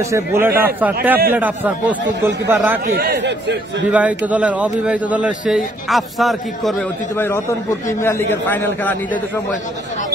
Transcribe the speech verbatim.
সে bullet Afsar tablet Afsar প্রস্তুত goalkeeper Rakib. বিবাহিত দলের অবিবাহিত দলের সেই আফসার কিক করবে ঐতিহ্যবাহী রতনপুর প্রিমিয়ার লিগের ফাইনাল খেলা নির্ধারিত সময়